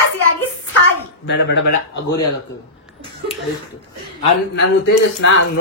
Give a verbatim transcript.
Asiagi sari. Beda beda beda. Agori agak tu. Hari nanu tejas na.